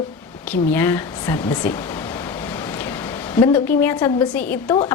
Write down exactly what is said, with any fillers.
kimia zat besi. Bentuk kimia zat besi itu